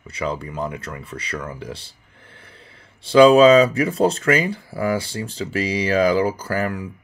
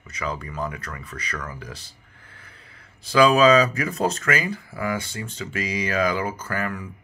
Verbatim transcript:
which I'll be monitoring for sure on this. So, uh, beautiful screen. Uh, seems to be a little crammed